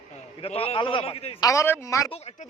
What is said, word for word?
এটা তো আলাদা আমার মারবো একটা